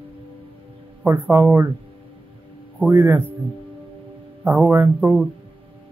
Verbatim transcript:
Por favor, cuídense. La juventud